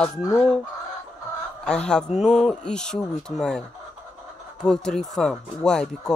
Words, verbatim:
have no, I have no issue with my poultry farm. Why? Because